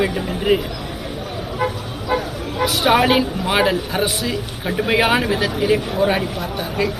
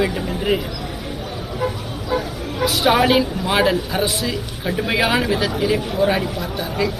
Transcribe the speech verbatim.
வேண்டும் என்று ஸ்டாலின் மாடல் அரசு கடுமையான விதத்திலே போராடி பார்த்தார்கள்.